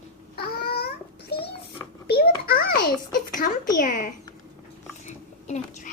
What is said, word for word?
Uh, please be with us. It's comfier. In a dress.